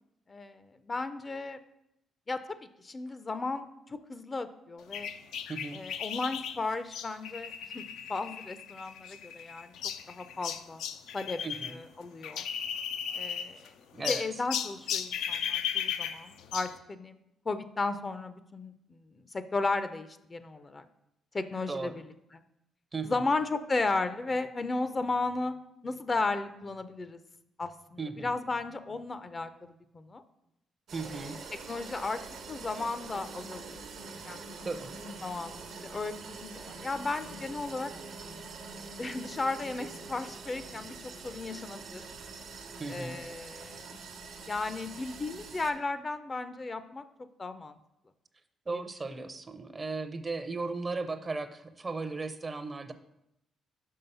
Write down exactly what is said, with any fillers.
Eee, bence ya, tabii ki şimdi zaman çok hızlı akıyor ve, Hı hı. eee, online sipariş bence bazı restoranlara göre, yani, çok daha fazla talep, Hı hı. eee, alıyor. Eee, bir de Evet. evden çalışıyor insanlar çoğu zaman. Artık, hani, COVID'den sonra bütün, ımm, sektörler de değişti genel olarak teknolojiyle Doğru. birlikte. Hı hı. Zaman çok değerli ve, hani, o zamanı nasıl değerli kullanabiliriz Hı aslında? hı. Biraz bence onunla alakalı bir konu. Hı hı. Eee, teknoloji arttıkça zaman da azalıyor. Yani, Tabii. bizim zamanımız. Bir de öyle bir durum da var. Ya, bence genel olarak dışarıda yemek sipariş verirken birçok sorun yaşanabilir. Hı hı. Eee, yani, bildiğimiz yerlerden bence yapmak çok daha mantıklı diye Doğru düşünüyorum. söylüyorsun. Eee, bir de yorumlara bakarak favori restoranlardan